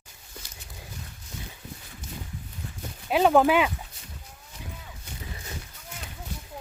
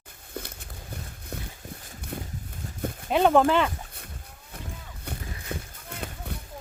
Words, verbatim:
เห็นแล้วบ่แม่